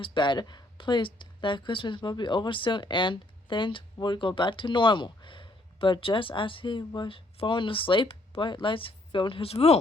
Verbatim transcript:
bed. Please, that Christmas will be over soon and things will go back to normal. But just as he was falling asleep, bright lights filled his room.